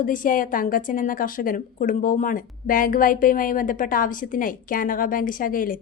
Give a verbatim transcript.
സ്വദേശിയായ തങ്കച്ചൻ എന്ന കർഷകനും കുടുംബവുമാണ് ബാങ്ക് വായ്പയുമായി ബന്ധപ്പെട്ട ആവശ്യത്തിനായി കാനറ ബാങ്ക് ശാഖയിലെത്തി